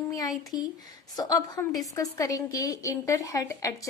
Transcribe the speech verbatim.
में आई थी। सो अब हम डिस्कस करेंगे इंटर हेड एडजस्टमेंट।